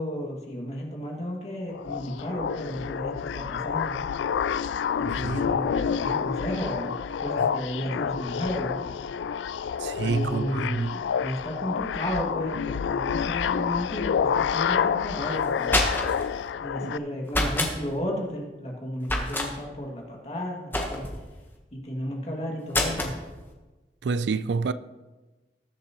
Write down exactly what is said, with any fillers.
O si yo me siento mal, tengo que comunicarlo, ¿verdad? Decirle esto está pasando. Exigirle un consejo, este, ya sea su mujer. Sí, comprendo. Y, y está complicado, pues, porque en ese momento está haciendo errores. Y decirle, bueno, esto y lo otro, te- la comunicación está por la patada, y tenemos que hablar y todo eso. Pues sí, compa.